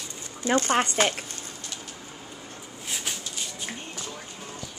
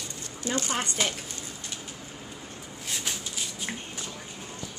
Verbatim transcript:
No plastic.